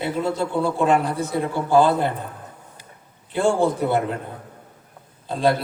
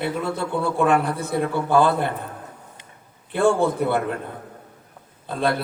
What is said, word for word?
এগুলো তো কোনো কোরআন হাদিস এরকম পাওয়া যায় না, কেউ বলতে পারবে না। আল্লাহ